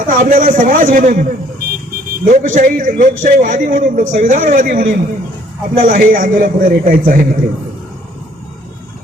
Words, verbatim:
आपल्याला समाज म्हणून, लोकशाही लोकशाहीवादी म्हणून, संविधानवादी म्हणून आपल्याला हे आंदोलन पुढे रेटायचं आहे मित्र.